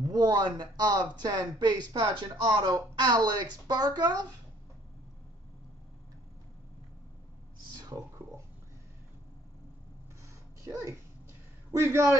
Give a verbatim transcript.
one of ten base patch and auto, Alex Barkov. So cool. Okay. We've got